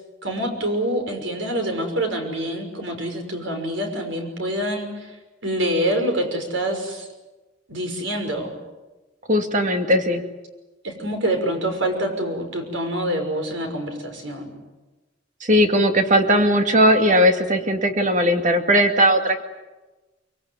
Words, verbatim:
cómo tú entiendes a los demás, pero también, como tú dices, tus amigas también puedan leer lo que tú estás diciendo. Justamente sí. Es como que de pronto falta tu, tu tono de voz en la conversación. Sí, como que falta mucho y a veces hay gente que lo malinterpreta, otra